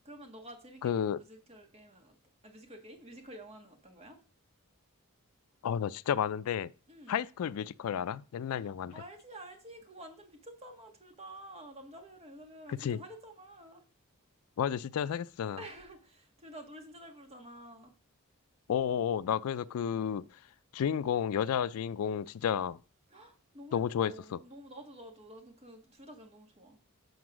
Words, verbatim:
그러면 너가 재밌게 본 그, 뮤지컬 게임은 어떤, 아, 뮤지컬 게임? 뮤지컬 영화는 어떤 거야? 어, 나 진짜 많은데, 응. 하이스쿨 뮤지컬 알아? 옛날 영화인데. 알지, 알지. 그거 완전 미쳤잖아, 둘 다. 남자들이랑 여자들이랑 진짜 그치? 사귀었잖아. 맞아, 진짜 사귀었잖아. 둘 다 노래 진짜 잘 부르잖아. 어어어, 나 그래서 그 주인공, 여자 주인공 진짜 너무 너무 예뻐. 좋아했었어. 너무, 나도, 나도. 나도 그, 둘 다 그냥 너무 좋아.